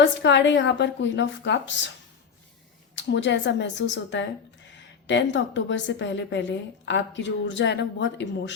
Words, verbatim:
First card है यहाँ पर क्वीन ऑफ कप्स। मुझे ऐसा महसूस होता है टेंथ अक्टूबर से पहले पहले आपकी जो ऊर्जा है ना बहुत इमोशनल